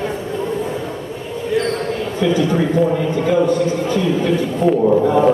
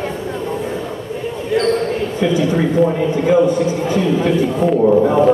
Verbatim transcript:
fifty-three point eight to go, sixty-two fifty-four.